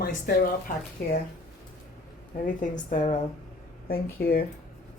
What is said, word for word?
My sterile pack here. Everything's sterile. Thank you.